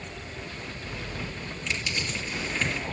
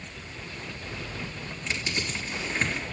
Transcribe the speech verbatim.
(no speech)